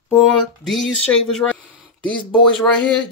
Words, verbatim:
Boy, these shavers right, these boys right here,